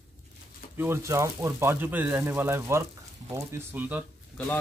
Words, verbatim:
pure जाम और बाजू पे रहने वाला है वर्क, बहुत ही सुंदर गला